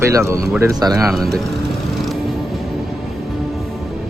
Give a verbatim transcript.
തോന്നുന്നു ഇവിടെ ഒരു സ്ഥലം കാണുന്നുണ്ട്.